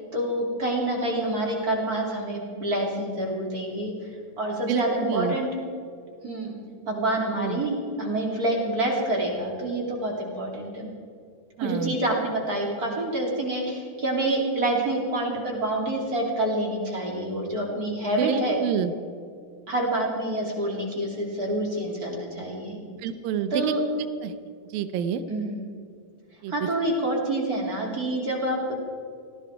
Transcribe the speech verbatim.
तो कहीं न कहीं हमारे कर्मास हमें ब्लेसिंग ज़रूर देंगे और सबसे ज़्यादा बिल्कुल। इम्पोर्टेंट हुँ, भगवान हुँ, हमारी हमें ब्ले ब्लेस करेगा, तो ये तो बहुत इम्पोर्टेंट है। और जो हाँ, चीज़ आपने बताई वो काफ़ी इंटरेस्टिंग है कि हमें लाइफ में एक पॉइंट पर बाउंड्रीज़ सेट कर लेनी चाहिए और जो अपनी हैबिट है, बिल्कुल, हर बात में यस बोलने की, उसे ज़रूर चेंज करना चाहिए। बिल्कुल। तो देखिए क्योंकि कहीं जी, कहिए? हुँ, जी, हाँ, तो पूछिए। एक और चीज़ है ना कि जब आप